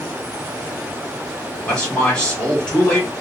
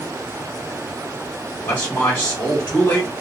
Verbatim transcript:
Bless my soul, too late.